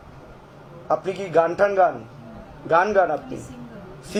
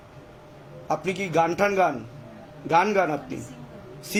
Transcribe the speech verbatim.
আপনি কি গান টান গান গান গান আপনি